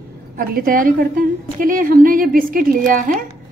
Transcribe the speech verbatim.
अगली तैयारी करते हैं। इसके लिए हमने ये बिस्किट लिया है